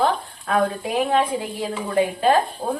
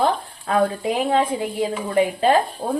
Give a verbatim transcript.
ആ ഒരു തേങ്ങ ചിരകിയതും കൂടെ ഇട്ട് ഒന്ന്